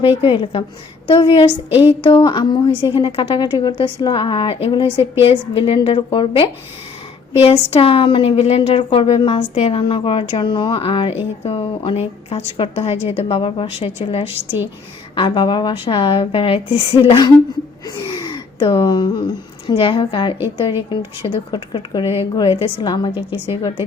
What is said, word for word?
সবাইকে ওয়েলকাম। তো ভিউয়ার্স, এই তো আম্মু হয়েছে এখানে কাটাকাটি করতেছিল, আর এগুলো হচ্ছে পেঁয়াজ ব্লেন্ডার করবে। পেঁয়াজটা মানে ব্লেন্ডার করবে মাছ দিয়ে রান্না করার জন্য। আর এই তো অনেক কাজ করতে হয়, যেহেতু বাবার বাসায় চলে আসছি আর বাবার বাসা বেড়াইতেছিলাম। তো যাই হোক, আর এই তো শুধু খুটখুট করে ঘুরাইতেছিল, আমাকে কিছুই করতে